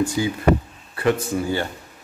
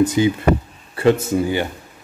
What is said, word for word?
Prinzip kürzen hier.